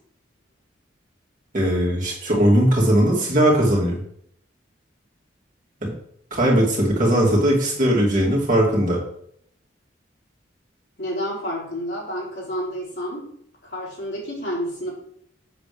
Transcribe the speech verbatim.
Ee, şu oyunun kazananı silah kazanıyor. Kaybetse de kazansa da ikisi de öleceğinin farkında. Neden farkında? Ben kazandıysam karşımdaki kendisini